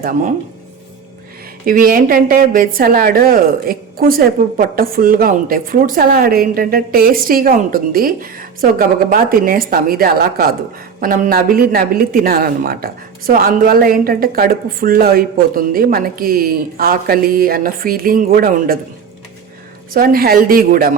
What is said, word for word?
చేద్దాము. ఇవి ఏంటంటే వెజ్ సలాడ్ ఎక్కువసేపు పొట్ట ఫుల్గా ఉంటాయి. ఫ్రూట్ సలాడ్ ఏంటంటే టేస్టీగా ఉంటుంది, సో గబగబా తినేస్తాం. ఇది అలా కాదు, మనం నవిలి నవిలి తినాలన్నమాట. సో అందువల్ల ఏంటంటే కడుపు ఫుల్ అయిపోతుంది, మనకి ఆకలి అన్న ఫీలింగ్ కూడా ఉండదు. సో అండ్ హెల్దీ కూడా.